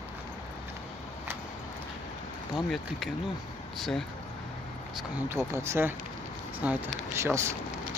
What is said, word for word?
Пам'ятники, ну це, скажімо так, це, знаєте, зараз